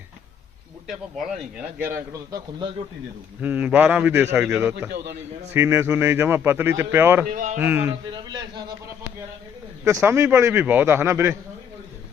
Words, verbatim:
ਬੂਟੇ ਆਪਾਂ ਬਾਲਾ ਨਹੀਂ ਕਹਿਣਾ, ਗਿਆਰਾਂ ਕਿਲੋ ਦਿੱਤਾ ਖੁੱਲਾ ਝੋਟੀ ਦੇ ਦੂਗੀ। ਹੂੰ ਬਾਰਾਂ ਵੀ ਦੇ ਸਕਦੇ ਹੋ ਦੁੱਧ, ਸੀਨੇ ਸੂਨੇ ਜਮਾ ਪਤਲੀ ਤੇ ਪਿਓਰ। ਹੂੰ ਤੇ ਸਮੀ ਵਾਲੀ ਵੀ ਬਹੁਤ ਆ ਹਨਾ ਵੀਰੇ।